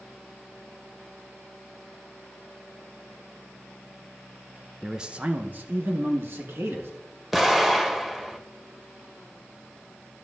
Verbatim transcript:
There is silence even among the cicadas.